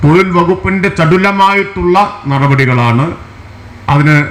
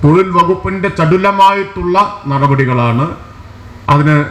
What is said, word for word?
തൊഴിൽ വകുപ്പിന്റെ ചടുലമായിട്ടുള്ള നടപടികളാണ് അതിന്